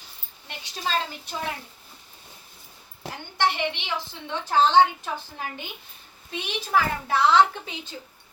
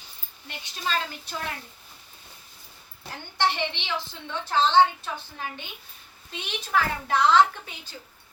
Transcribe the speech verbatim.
Next madam ఇది చూడండి ఎంత హెవీ వస్తుందో, చాలా రిచ్ వస్తుందండి. Peach madam, dark peach,